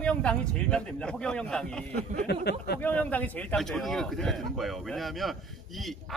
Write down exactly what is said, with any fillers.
허경영당이 제일 땀 됩니다. 허경영당이. 허경영당이 제일 땀 돼요. 저는 그게 그 생각이 드는 거예요. 왜냐하면 이